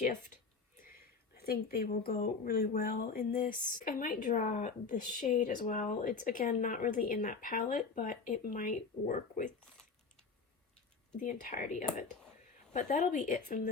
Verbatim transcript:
gift. I think they will go really well in this. I might draw this shade as well. It's, again, not really in that palette, but it might work with the entirety of it. But that'll be it from this.